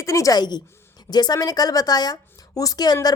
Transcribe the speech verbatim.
कितनी जाएगी, जैसा मैंने कल बताया उसके अंदर